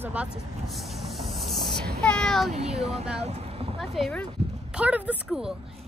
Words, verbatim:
I was about to tell you about my favorite part of the school.